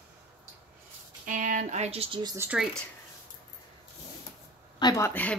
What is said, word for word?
And I just use the straight. I bought the heavy